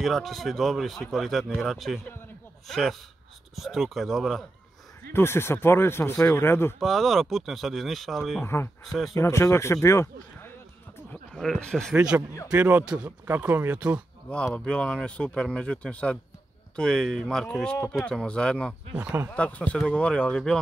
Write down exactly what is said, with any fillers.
Igrači svi dobri, svi kvalitetni igrači, šef, struka je dobra. Tu si sa porodicom, sve je u redu? Pa dobro, putem sad iz Niša, ali sve je super. Inače dok si bio, se sviđa Pirot, kako vam je tu? Da, bilo nam je super, međutim sad tu je i Marković, pa putujemo zajedno. Tako smo se dogovorili, ali bilo